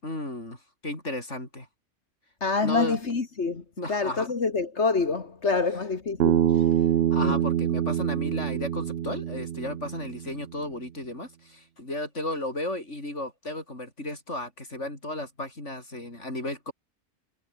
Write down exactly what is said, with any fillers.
Mm, qué interesante. Ah, es más No, difícil. Claro, ajá, entonces es el código. Claro, es más difícil. ajá, porque me pasan a mí la idea conceptual, este, ya me pasan el diseño todo bonito y demás. Ya tengo, lo veo y digo, tengo que convertir esto a que se vean todas las páginas en- a nivel